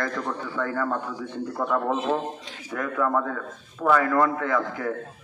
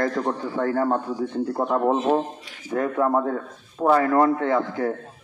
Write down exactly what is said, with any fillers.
করতে চাই না, মাত্র দুই তিনটি কথা বলবো। যেহেতু আমাদের পুরা ইউনিয়নটাই আজকে